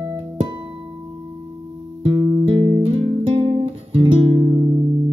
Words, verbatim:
(no speech)